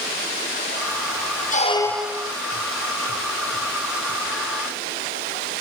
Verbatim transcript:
(no speech)